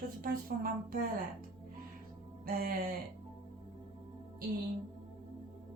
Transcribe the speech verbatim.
Drodzy Państwo, mam pelet. Yy, I